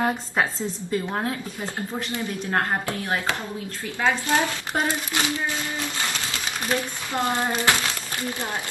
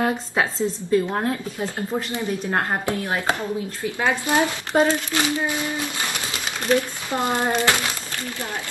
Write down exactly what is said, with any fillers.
bags that says Boo on it because unfortunately they did not have any like Halloween treat bags left. Butterfingers, Vicks bars, we got